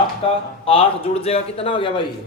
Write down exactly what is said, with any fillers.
आपका आठ जुड़ जाएगा, कितना हो गया भाई?